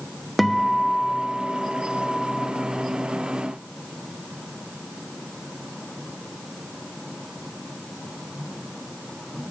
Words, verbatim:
(no speech)